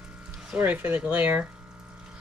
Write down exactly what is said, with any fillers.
Sorry for the glare.